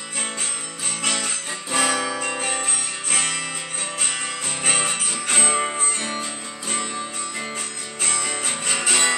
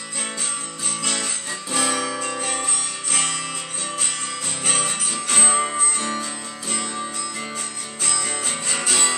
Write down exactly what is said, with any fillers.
(no speech)